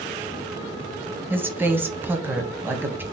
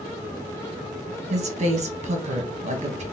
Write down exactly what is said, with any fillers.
His face puckered like a